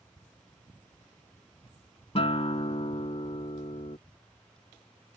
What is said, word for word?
(no speech)